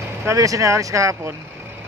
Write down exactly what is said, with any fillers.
Sabi kasi ni Aris kahapon,